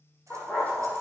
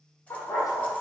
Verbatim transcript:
(no speech)